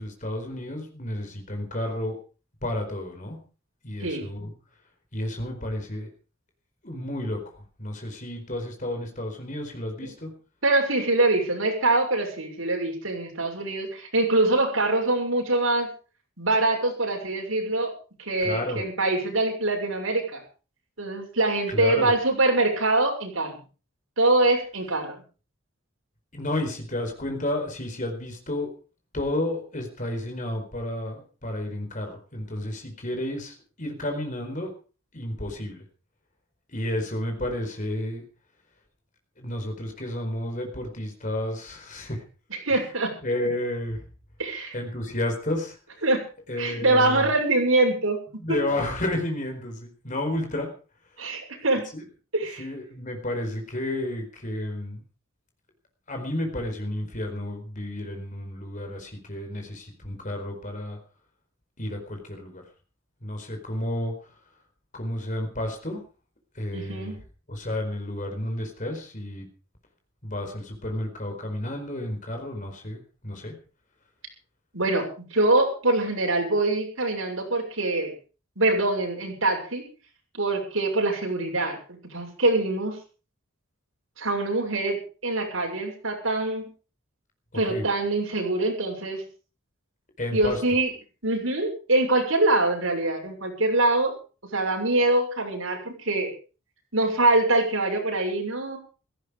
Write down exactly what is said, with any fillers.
Estados Unidos necesitan carro para todo, ¿no? Y Sí. eso, y eso me parece muy loco. No sé si tú has estado en Estados Unidos, si lo has visto. Pero sí, sí lo he visto. No he estado, pero sí, sí lo he visto en Estados Unidos. E incluso los carros son mucho más baratos, por así decirlo, que, que en Claro, países de Latinoamérica. Entonces, la gente va al claro. supermercado en carro. Todo es en carro. No, y si te das cuenta, sí, si has visto, todo está diseñado para, para ir en carro. Entonces, si quieres ir caminando, imposible. Y eso me parece, nosotros que somos deportistas eh, entusiastas, De bajo eh, rendimiento. de bajo rendimiento, sí, no ultra, sí, sí, me parece que, que a mí me parece un infierno vivir en un lugar así que necesito un carro para ir a cualquier lugar. No sé cómo, cómo sea en Pasto, eh, Ujú. o sea, en el lugar en donde estés, si vas al supermercado caminando, en carro, no sé, no sé. Bueno, yo por lo general voy caminando porque, perdón, en, en taxi, porque por la seguridad. Lo que pasa es que vivimos, o sea, una mujer en la calle está tan, Ok, pero tan inseguro, entonces en yo Pasto. sí, ujú, en cualquier lado en realidad, en cualquier lado, o sea, da miedo caminar porque no falta el que vaya por ahí, no.